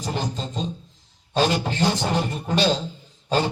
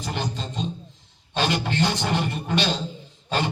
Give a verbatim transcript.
ಅವರ P S ಅವರಿಗೂ ಕೂಡ